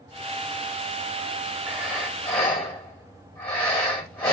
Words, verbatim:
(no speech)